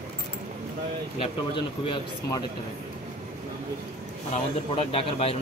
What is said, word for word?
ল্যাপটপের জন্য খুবই স্মার্ট একটা ব্যাগ। আর আমাদের প্রোডাক্ট ঢাকার বাইরে